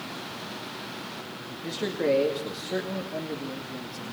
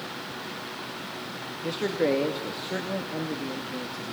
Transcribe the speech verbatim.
Mister Graves was certainly under the influence of